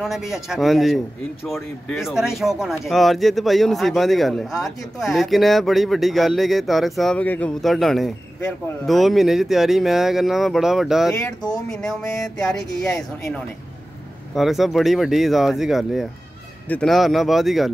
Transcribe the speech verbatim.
उन्होंने भी अच्छा किया। हाँ जी, इस तरह ही शौक होना चाहिए। हार जीत भाई नसीबां दी गल है, लेकिन यह बड़ी वड्डी गल है कि तारक साहब के कबूतर ढाने बिल्कुल दो महीने च तैयारी मैं करना मैं बड़ा वड्डा डेढ़ दो महीने में तैयारी की है इन्होंने। तारक साहब बड़ी वड्डी एजाज दी गल है, जितना हारना बाद ही गल।